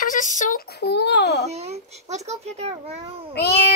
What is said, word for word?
This is so cool. Mm-hmm. Let's go pick our room. Yeah.